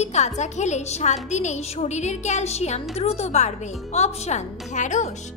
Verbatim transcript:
কাঁচা খেলে সাত দিনেই শরীরের ক্যালসিয়াম দ্রুত বাড়বে? অপশন ঢেঁড়স,